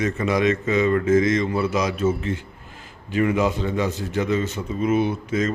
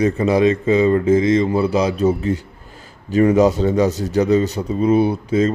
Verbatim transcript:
ਦੇ ਕਿਨਾਰੇ ਇੱਕ ਵਡੇਰੀ ਉਮਰ ਦਾ ਜੋਗੀ ਜੀਵਨਦਾਸ ਰਹਿੰਦਾ ਸੀ। ਜਦ ਸਤਿਗੁਰੂ ਤੇਗ